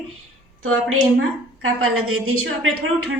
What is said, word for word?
તો આપણે એમાં કાપા લગાવી દઈશું. આપણે થોડું ઠંડુ